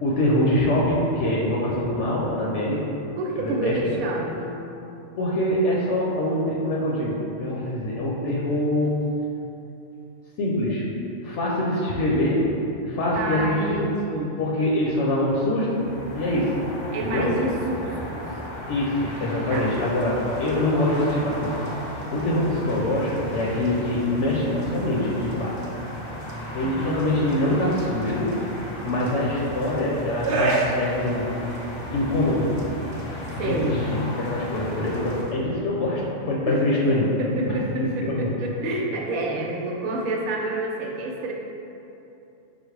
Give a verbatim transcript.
O terror de choque, que é Invocação do Mal, também. Por que tem medo É, de chato? porque é só é um, te- como é que eu digo? Como é que eu posso dizer? É um terror simples, fácil de se escrever, fácil de Ah, assistir, entendi. porque ele só dá um susto e é isso, É entendeu? mais de sustos. Isso, exatamente. Agora, eu não gosto desse tipo assim. O terror psicológico é aquele que mexe na sua mente, de fato. Ele realmente ele não dá susto, mas a história ela é incomum. Sei. Existe essas coisas, por exemplo. É disso que eu gosto. Pode parecer estranho, mas é disso que eu gosto. É, vou confessar pra você que é estranho.